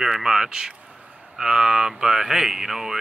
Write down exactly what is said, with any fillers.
very much. Uh, but hey, you know,